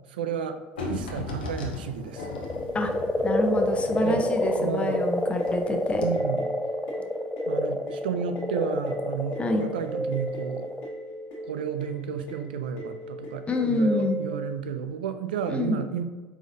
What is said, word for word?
それは一切考えない主義です。あ、なるほど、素晴らしいです。前を向かれてて、うん、あの人によってはあの、はい、若い時にこうこれを勉強しておけばよかったとかいろいろ言われるけど、僕はじゃあ今、うん、